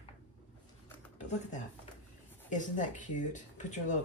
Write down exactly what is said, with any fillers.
But look at that. Isn't that cute? Put your little